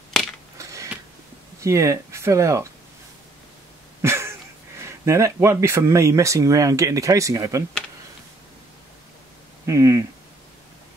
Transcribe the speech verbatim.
Yeah, it fell out. Now that won't be for me messing around getting the casing open. Hmm.